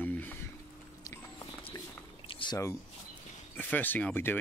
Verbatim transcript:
Um, so the first thing I'll be doing